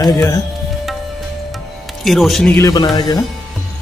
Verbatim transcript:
बनाया गया है, ये रोशनी के लिए बनाया गया है।